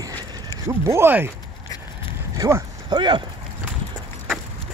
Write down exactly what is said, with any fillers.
Good boy. Come on, hurry up.